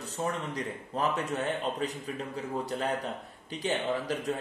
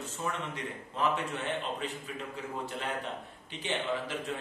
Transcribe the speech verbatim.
स्वर्ण मंदिर है वहां पे जो है ऑपरेशन फ्रीडम करके वो चलाया था, ठीक है। और अंदर जो है